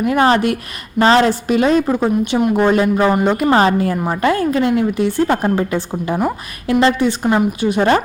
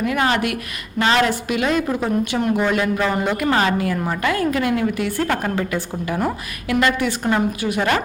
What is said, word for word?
నాది నా రెసిపీలో ఇప్పుడు కొంచెం గోల్డెన్ బ్రౌన్లోకి మారినాయి అనమాట. ఇంకా నేను ఇవి తీసి పక్కన పెట్టేసుకుంటాను. ఇందాక తీసుకున్నాం చూసారా,